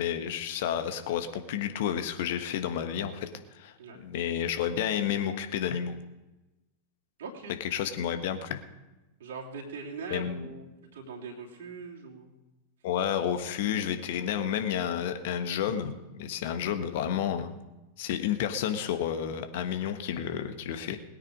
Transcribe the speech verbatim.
Et je- ça, ça correspond plus du tout avec ce que j'ai fait dans ma vie en fait. Ouais. Mais j'aurais bien aimé m'occuper d'animaux. Ok. C'est quelque chose qui m'aurait bien plu. Genre vétérinaire Mais ou plutôt dans des refuges ou... ouais, refuge, vétérinaire, ou même il y a un, un job, mais c'est un job vraiment, c'est une personne sur euh, un million qui le, qui le fait.